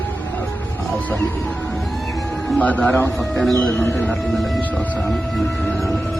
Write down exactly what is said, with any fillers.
അവസാനിക്കുന്നത്. ധാരാളം ഭക്തജനങ്ങൾ വരുന്നുണ്ട്. എല്ലാവർക്കും നല്ല വിശ്വാസമാണ്.